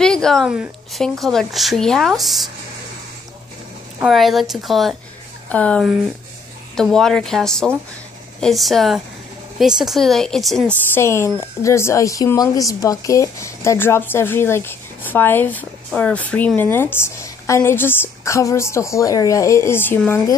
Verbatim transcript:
big um thing called a treehouse, or I like to call it um the water castle. It's uh basically like it's insane. There's a humongous bucket that drops every like five or three minutes, and it just covers the whole area. It is humongous.